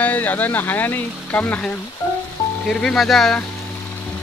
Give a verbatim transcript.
ज़्यादा नहाया नहीं, कम नहाया हूँ, फिर भी मज़ा आया।